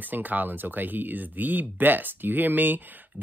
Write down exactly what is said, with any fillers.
Collins, okay? He is the best. You hear me?